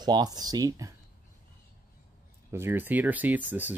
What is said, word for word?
cloth seat. Those are your theater seats. This is